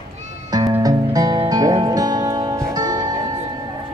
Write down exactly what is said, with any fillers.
(no speech)